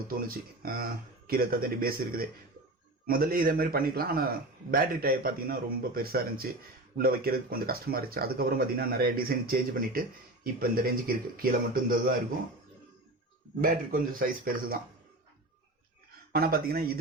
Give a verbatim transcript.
தோணுச்சு. கீழே தண்ணி பேஸ் இருக்குது. முதல்ல இதே மாதிரி பண்ணிக்கலாம். ஆனால் பேட்டரி டைப் பார்த்தீங்கன்னா ரொம்ப பெருசாக இருந்துச்சு, உள்ளே வைக்கிறதுக்கு கொஞ்சம் கஷ்டமாக இருந்துச்சு. அதுக்கப்புறம் பார்த்தீங்கன்னா நிறைய டிசைன் சேஞ்ச் பண்ணிவிட்டு இப்போ இந்த ரேஞ்சுக்கு இருக்குது. கீழே மட்டும் இந்த தான் இருக்கும். பேட்டரி கொஞ்சம் சைஸ் பெருசு தான். ஆனால் பார்த்தீங்கன்னா இது